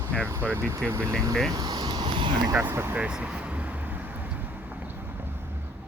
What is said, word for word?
এরপরে দ্বিতীয় বিল্ডিংয়ে আমি কাজ করতে হয়েছি।